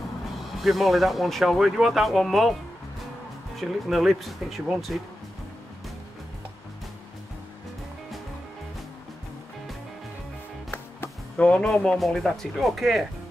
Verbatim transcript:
Give Molly that one, shall we? Do you want that one, Moll? She's licking her lips, I think she wants it. Oh, no more, Molly, that's it. Okay.